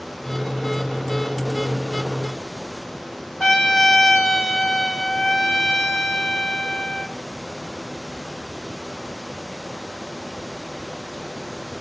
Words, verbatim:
(no speech)